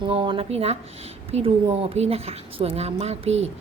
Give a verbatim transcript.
งอนะพี่นะพี่ดูงอพี่นะคะสวยงามมากพี่